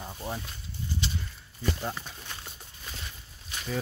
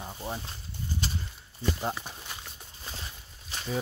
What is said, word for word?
Akuan kita